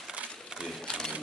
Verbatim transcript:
예,